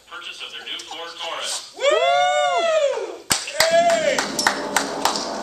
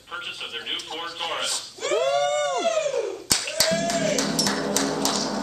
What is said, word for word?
Purchase of their new Ford Taurus. Woo! Hey!